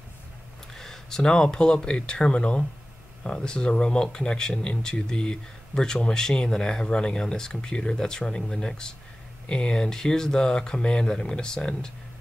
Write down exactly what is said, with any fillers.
So now I'll pull up a terminal. Uh, this is a remote connection into the virtual machine that I have running on this computer that's running Linux. And here's the command that I'm going to send.